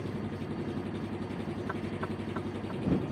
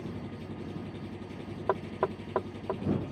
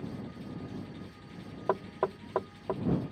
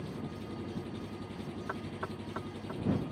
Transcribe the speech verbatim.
(no speech)